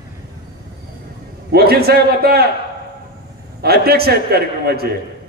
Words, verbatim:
वकील साहेब आता अध्यक्ष आहेत कार्यक्रमाचे.